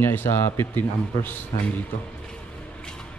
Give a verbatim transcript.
niya isa fifteen amperes nandito.